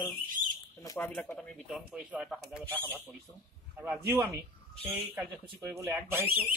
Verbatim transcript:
তেনেকুৱাবিলাকত আমি বিতৰণ কৰিছোঁ আৰু এটা সজাগতা সভা কৰিছোঁ আৰু আজিও আমি সেই কাৰ্যসূচী কৰিবলৈ আগবাঢ়িছোঁ।